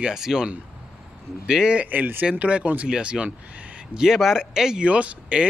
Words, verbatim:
Del Centro de Conciliación, llevar ellos el